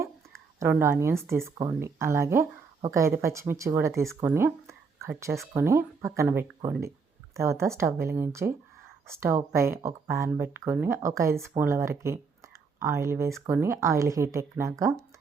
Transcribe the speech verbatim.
రెండు ఆనియన్స్ తీసుకోండి. అలాగే ఒక ఐదు పచ్చిమిర్చి కూడా తీసుకొని కట్ చేసుకొని పక్కన పెట్టుకోండి. తర్వాత స్టవ్ వెలిగించి స్టవ్ పై ఒక ప్యాన్ పెట్టుకొని ఒక ఐదు స్పూన్ల వరకు ఆయిల్ వేసుకొని ఆయిల్ హీట్ ఎక్కినాక